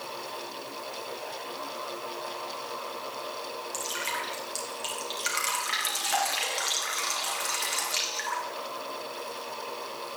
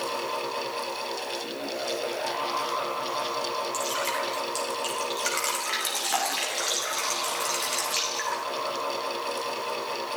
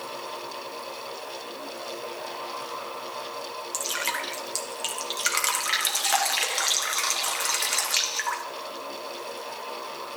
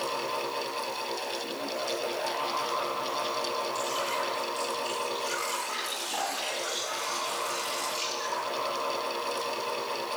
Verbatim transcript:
(no speech)